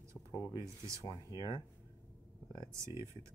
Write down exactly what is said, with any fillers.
So probably it's this one here. Let's see if it